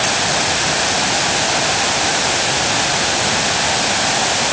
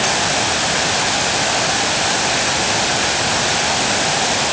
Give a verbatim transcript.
(no speech)